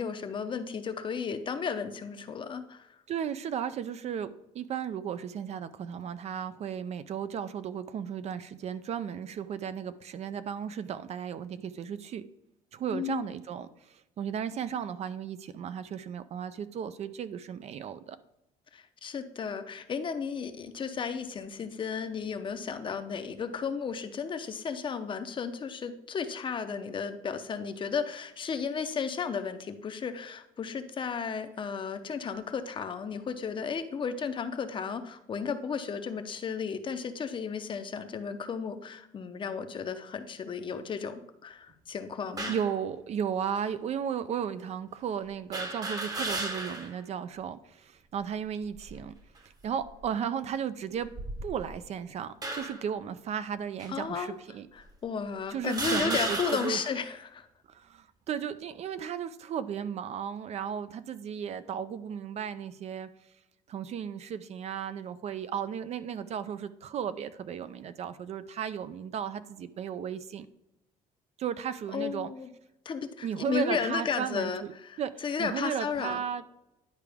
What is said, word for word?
有什么问题就可以当面问清楚了。对，是的，而且就是一般如果是线下的课堂嘛，他会每周教授都会空出一段时间，专门是会在那个时间在办公室等，大家有问题可以随时去，是会有这样的一种东西。但是线上的话，因为疫情嘛，它确实没有办法去做，所以这个是没有的。是的，诶，那你就在疫情期间，你有没有想到哪一个科目是真的是线上完全就是最差的，你的表现，你觉得是因为线上的问题，不是不是在，呃，正常的课堂，你会觉得，诶，如果是正常课堂，我应该不会学得这么吃力，但是就是因为线上这门科目，嗯，让我觉得很吃力，有这种情况吗？有有啊，因为我有我有一堂课，那个教授是特别特别有名的教授，然后他因为疫情，然后呃，然后他就直接不来线上，就是给我们发他的演讲视啊，频，哇，就是感觉有点全部糊弄式。对，就因因为他就是特别忙，然后他自己也捣鼓不明白那些腾讯视频啊那种会议。哦，那个那那个教授是特别特别有名的教授，就是他有名到他自己没有微信，就是他属于那种哦，他比你会为了名人的他专门感觉，去对，这有点儿怕你会为了骚扰。他